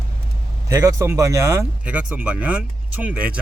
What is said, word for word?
대각선 방향, 대각선 방향 총 네 장.